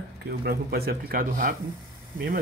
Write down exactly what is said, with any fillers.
porque o branco pode ser aplicado rápido, mesmo